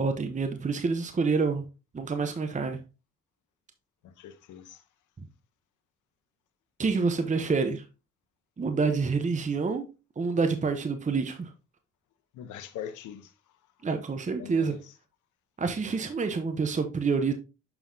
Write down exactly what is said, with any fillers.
avó tem medo, por isso que eles escolheram nunca mais comer carne. Com certeza. O que, que você prefere? Mudar de religião ou mudar de partido político? Mudar de partido. Ah, com certeza. Acho que dificilmente alguma pessoa priori...